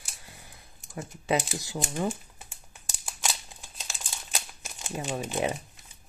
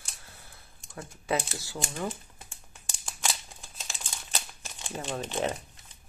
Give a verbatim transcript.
quanti pezzi sono, andiamo a vedere.